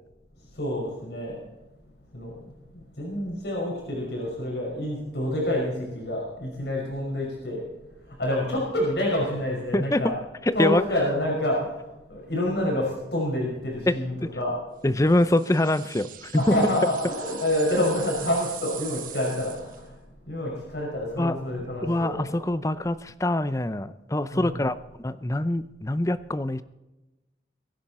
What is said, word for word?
そうですね。その全然起きてるけど、それがどでかい隕石がいきなり飛んできて、あ、でもちょっと見たいかもしれないですね。なんか遠くからなんかいろんなのが吹っ飛んでいってるシーンとか。え自分そっち派なんですよ。でも聞かれたら今聞かれたらうわ、あそこ爆発したみたいな、空から何百個もの